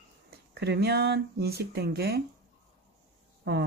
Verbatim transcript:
그러면 인식된 게 어,